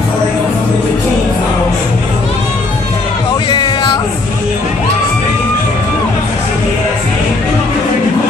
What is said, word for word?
Oh yeah!